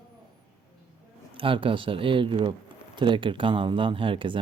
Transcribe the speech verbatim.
Arkadaşlar, Airdrop Tracker kanalından herkese